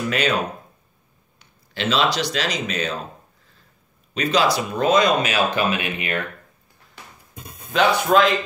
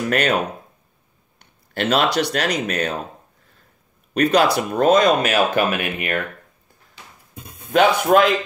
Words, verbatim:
mail. And not just any mail. We've got some royal mail coming in here. That's right.